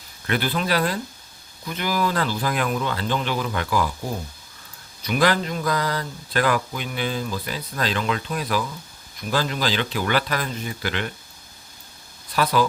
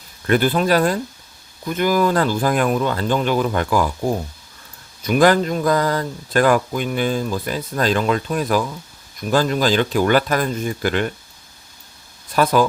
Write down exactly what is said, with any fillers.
그래도 성장은 꾸준한 우상향으로 안정적으로 갈 것 같고, 중간중간 제가 갖고 있는 뭐 센스나 이런 걸 통해서 중간중간 이렇게 올라타는 주식들을 사서